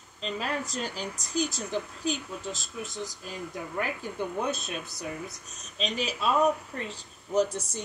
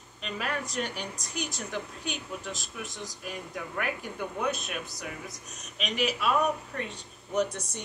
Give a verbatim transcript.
and managing and teaching the people the scriptures and directing the worship service, and they all preached what the